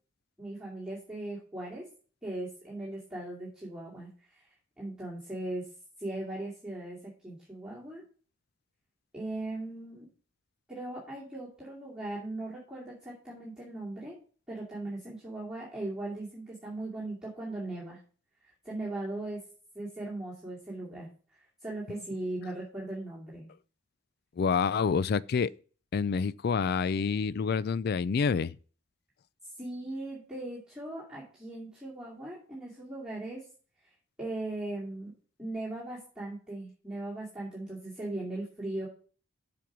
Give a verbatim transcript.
Mi familia es de Juárez, que es en el estado de Chihuahua. Entonces, sí hay varias ciudades aquí en Chihuahua. Em, Creo hay otro lugar, no recuerdo exactamente el nombre, pero también es en Chihuahua e igual dicen que está muy bonito cuando neva. O sea, nevado es, es hermoso ese lugar, solo que sí, no recuerdo el nombre. Wow, o sea que en México hay lugares donde hay nieve. Sí, de hecho, aquí en Chihuahua, en esos lugares, em, neva bastante, neva bastante, entonces se viene el frío.